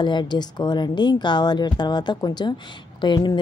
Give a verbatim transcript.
Add చేసుకోవాలండి. ఇంకా ఆవాలు తర్వాత కొంచెం ఒక ఎండు